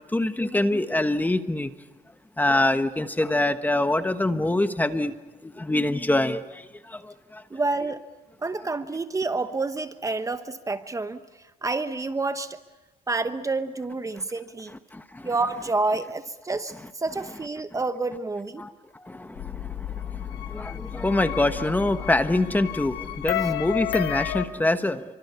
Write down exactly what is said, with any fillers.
Too little can be a lead. Uh, you can say that. Uh, what other movies have you been enjoying? Well, on the completely opposite end of the spectrum, I rewatched Paddington two recently. Pure joy. It's just such a feel a good movie. Oh my gosh, you know Paddington two. That movie is a national treasure.